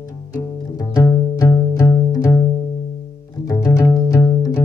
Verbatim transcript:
(no speech)